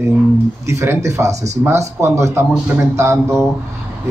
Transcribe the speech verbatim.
en diferentes fases, y más cuando estamos implementando